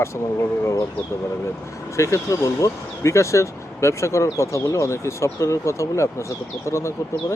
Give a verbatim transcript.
পার্সোনালভাবে ব্যবহার করতে পারবেন। সেই ক্ষেত্রে বলবো বিকাশের ব্যবসা করার কথা বলে অনেকে সফটওয়্যারের কথা বলে আপনার সাথে প্রতারণা করতে পারে।